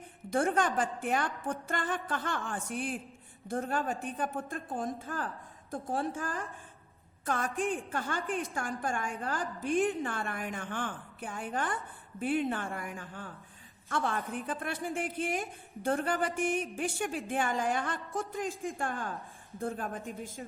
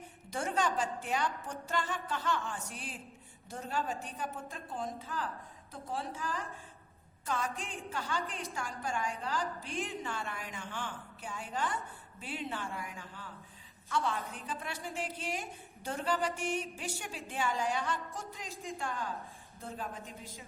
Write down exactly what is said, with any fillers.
दुर्गावत्या पुत्रः कः आसीत्। दुर्गावती का पुत्र कौन था? तो कौन था? काके कहा के स्थान पर आएगा वीर नारायणः। क्या आएगा? वीर नारायणः। अब आखिरी का प्रश्न देखिए, दुर्गावती विश्वविद्यालयः कुत्र स्थितः। दुर्गावती विश्व